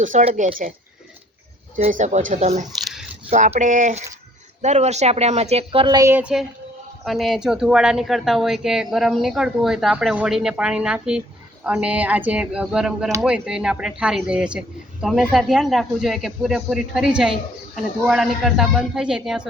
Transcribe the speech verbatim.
સળગે છે, જોઈ શકો છો તમે. તો આપણે દર વર્ષે આપણે આમાં ચેક કરી લઈએ છીએ, અને જો ધુવાળા નીકળતા હોય કે ગરમ નીકળતું હોય તો આપણે હોળીને પાણી નાખી અને આ જે ગરમ ગરમ હોય તો એને આપણે ઠારી દઈએ છીએ. તો હંમેશા ધ્યાન રાખવું જોઈએ કે પૂરેપૂરી ઠરી જાય અને ધુવાળા નીકળતા બંધ થઈ જાય ત્યાં સુધી